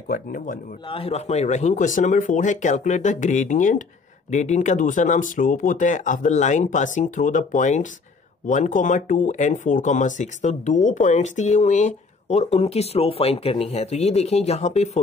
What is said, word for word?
Quadratic one over. बिस्मिल्लाहिर्रहमानिर्रहीम। Question number four है calculate the gradient. Gradient का दूसरा नाम स्लोप होता है of the line passing through the points one comma two and four comma six. तो दो पॉइंट्स दिए हुए हैं और उनकी स्लोप फाइंड करनी है। तो ये देखें यहाँ पे